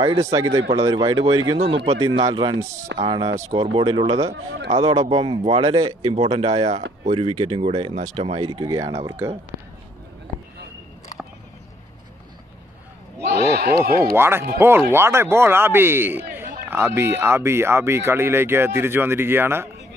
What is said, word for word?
Wide സഹിതം ഇപ്പോൾ ഒരു വൈഡ് പോയിരിക്കുന്നു. മുപ്പത്തിനാല് റൺസ് ആണ് സ്കോർ ബോർഡിലുള്ളത്. അതോടൊപ്പം വളരെ ഇമ്പോർട്ടൻ്റ് ആയ ഒരു വിക്കറ്റും കൂടെ നഷ്ടമായിരിക്കുകയാണ് അവർക്ക്. ഓഹോ ഹോ what A ball, what A ball. ആബി ആബി ആബി ആബി കളിയിലേക്ക് തിരിച്ചു വന്നിരിക്കുകയാണ്.